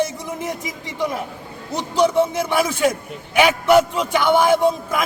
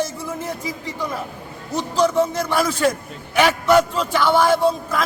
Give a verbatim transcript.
এগুলো নিয়ে চিন্তিত না। উত্তরবঙ্গের মানুষের একমাত্র চাওয়া এবং